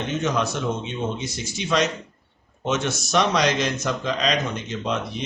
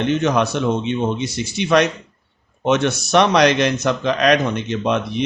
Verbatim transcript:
value जो हासिल होगी वो होगी सिक्सटी फाइव और जो सम आएगा इन सब का ऐड होने के बाद ये